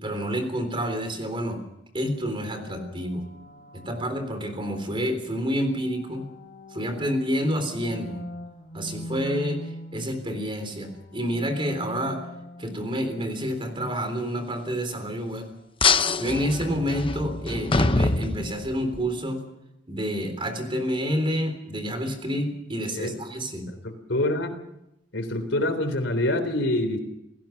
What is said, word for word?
pero no le he encontrado. Yo decía, bueno, esto no es atractivo. Esta parte, porque como fue, fui muy empírico, fui aprendiendo haciendo. Así fue esa experiencia. Y mira que ahora que tú me, me dices que estás trabajando en una parte de desarrollo web, yo en ese momento eh, empecé a hacer un curso de H T M L, de JavaScript y de C S S. Estructura, estructura, funcionalidad y